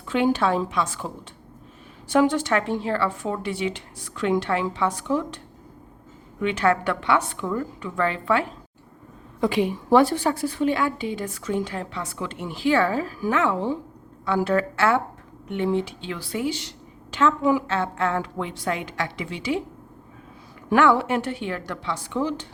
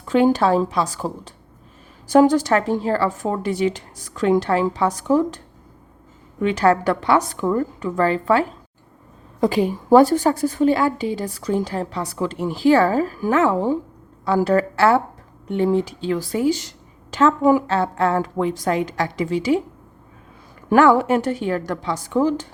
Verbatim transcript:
screen time passcode. So I'm just typing here a four digit screen time passcode. Retype the passcode to verify. Okay, once you successfully added the screen time passcode in here, now under app limit usage, tap on app and website activity. Now enter here the passcode.